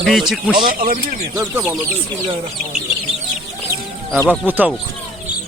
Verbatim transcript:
Bir çıkmış. Al, alabilir miyim? Tabii tabii alabilirim. Bismillahirrahmanirrahim. Ha, bak bu tavuk.